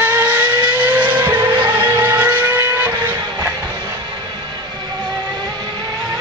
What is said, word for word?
(no speech)